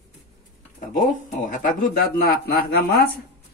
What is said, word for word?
Tá bom? Ó, já tá grudado na, na argamassa.